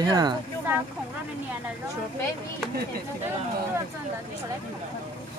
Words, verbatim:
哈。